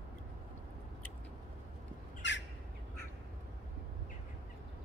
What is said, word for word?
(no speech)